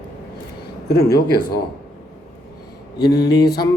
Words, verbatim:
그럼 여기에서 일, 이, 삼